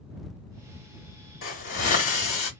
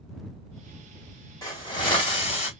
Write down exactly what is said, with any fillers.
(no speech)